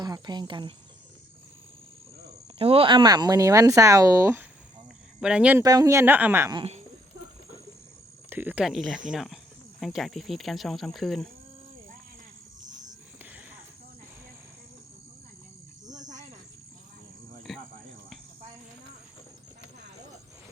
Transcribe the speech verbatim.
หักแพงกันโอ้อาหม่ำมื้อนี้วันเสาร์บ่ได้เงินไปโรงเรียนเนาะอาหม่ำถือกันอีกแล้วพี่น้องหลังจากที่ฟีดกันสองสามคืน